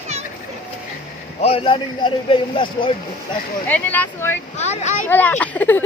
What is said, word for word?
Oh, laning ano ba yung last word? Last word. Any last word? R I P. Wala.